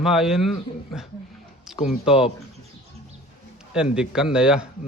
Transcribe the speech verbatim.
mà in cùng tộp em địch cắn đấy à